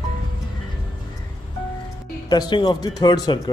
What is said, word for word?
Testing of the third circuit.